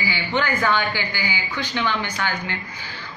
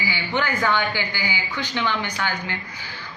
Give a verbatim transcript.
हैं, बुरा इजहार करते हैं खुशनुमा मिजाज में,